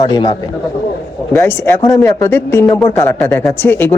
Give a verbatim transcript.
ডিম আপে। গাইস এখন আমি আপনাদের তিন নম্বর কালারটা দেখাচ্ছি। এগুলো